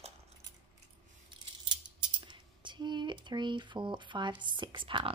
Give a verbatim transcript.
two, three, four, five, six pounds.